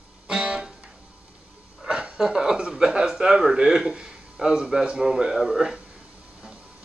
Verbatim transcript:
That was the best ever, dude. That was the best moment ever.